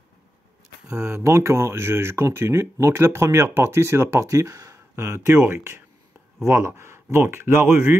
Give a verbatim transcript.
Euh, donc, on, je, je continue. Donc, la première partie, c'est la partie euh, théorique. Voilà. Donc, la revue.